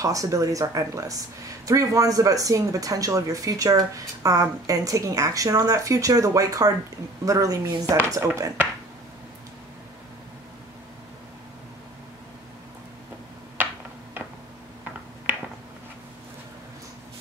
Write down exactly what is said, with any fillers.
possibilities are endless. Three of Wands is about seeing the potential of your future um, and taking action on that future. The white card literally means that it's open.